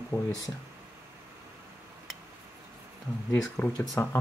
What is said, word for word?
поясе. Так, здесь крутится